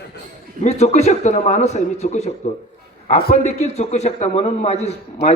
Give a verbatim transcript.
मी चुकू शकतो ना, माणूस आहे, मी चुकू शकतो, आपण देखील चुकू शकता. म्हणून माझी